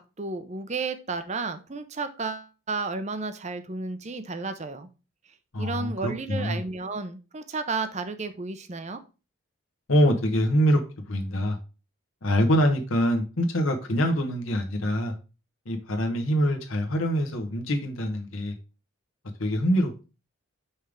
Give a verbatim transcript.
또 무게에 따라 풍차가 얼마나 잘 도는지 달라져요. 아 이런 원리를 그렇구나. 알면 풍차가 다르게 보이시나요? 어 되게 흥미롭게 보인다. 알고 나니까 풍차가 그냥 도는 게 아니라 이 바람의 힘을 잘 활용해서 움직인다는 게 아 되게 흥미롭